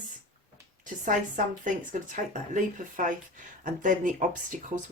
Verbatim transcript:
to say something. It's got to take that leap of faith, and then the obstacles